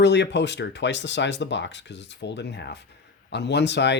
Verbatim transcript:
Literally a poster, twice the size of the box because it's folded in half. On one side,